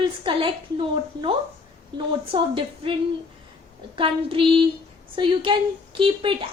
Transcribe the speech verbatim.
collect note no notes of different country, so you can keep it